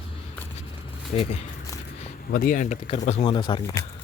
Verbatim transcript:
ਤੇ ਵਧੀਆ ਐਂਡ ਤੱਕ ਪਸ਼ੂਆਂ ਦਾ ਸਰ ਗਿਆ।